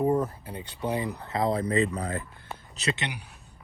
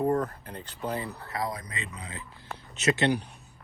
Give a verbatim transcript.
and explain how I made my chicken